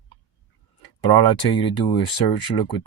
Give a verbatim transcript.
But all I tell you to do is search, look with